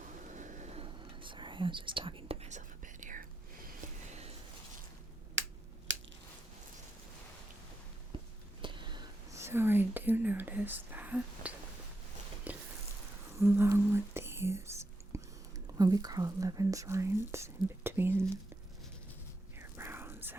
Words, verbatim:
Sorry, I was just talking to myself a bit here. So I do notice that along with these, what we call Levin's lines in between your brows